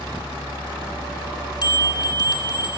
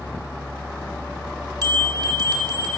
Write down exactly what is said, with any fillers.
(no speech)